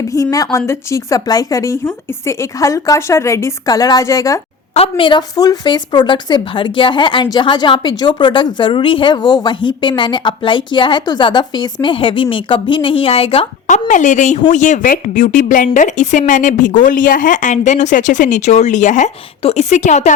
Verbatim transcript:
भी मैं on the cheeks apply कर रही हूँ। इससे एक हल्का सा रेडिश कलर आ जाएगा। अब मेरा फुल फेस प्रोडक्ट से भर गया है एंड जहाँ जहाँ पे जो प्रोडक्ट ज़रूरी है वो वहीं पे मैंने अप्लाई किया है, तो ज़्यादा फेस में हैवी मेकअप भी नहीं आएगा। अब मैं ले रही हूँ ये वेट ब्यूटी ब्लेंडर। इसे मैंने भिगो लिया है एंड देन उसे अच्छे से निचोड़ लिया है। तो इससे क्या होता है,